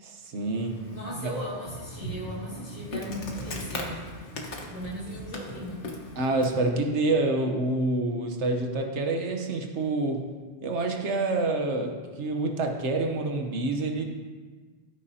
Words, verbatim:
Sim. Nossa, eu amo assistir, eu amo assistir, quero muito conhecer. Pelo menos em um joguinho. Ah, eu espero que dê. O, o estádio de Itaquera é assim, tipo, eu acho que, a, que o Itaquera e o Morumbis, ele